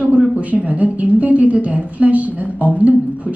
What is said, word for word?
쪽으로 보시면은 인베디드 된 플래시는 없는 구조.